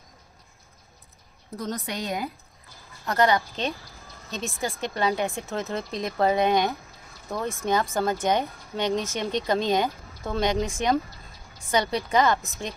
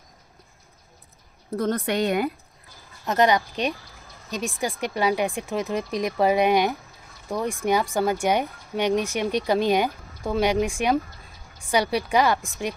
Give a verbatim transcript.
दोनों सही हैं। अगर आपके हिबिस्कस के प्लांट ऐसे थोड़े थोड़े पीले पड़ रहे हैं तो इसमें आप समझ जाए मैग्नीशियम की कमी है। तो मैग्नीशियम सल्फेट का आप स्प्रे